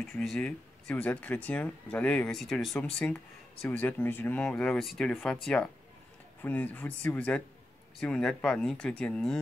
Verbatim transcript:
Utilisez. Si vous êtes chrétien, vous allez réciter le psaume cinq. Si vous êtes musulman, vous allez réciter le Fatiha. Vous, vous, si vous êtes, si vous n'êtes pas ni chrétien ni